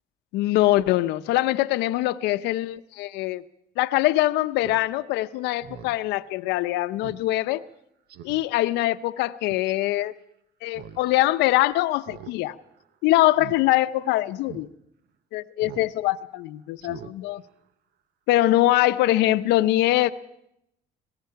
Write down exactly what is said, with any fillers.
No, no, no. Solamente tenemos lo que es el, eh, acá le llaman verano, pero es una época en la que en realidad no llueve y hay una época que es, eh, o le llaman verano o sequía. Y la otra que es la época de lluvia. Entonces, es eso básicamente. O sea, son dos. Pero no hay, por ejemplo, nieve.